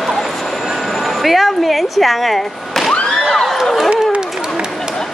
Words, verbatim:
不要勉强哎。